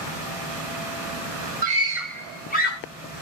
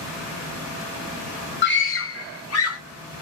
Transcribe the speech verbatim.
(no speech)